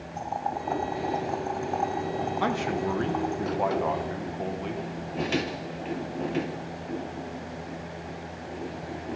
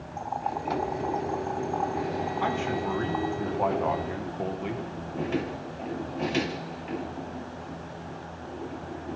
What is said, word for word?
I should worry, replied Ogden coldly.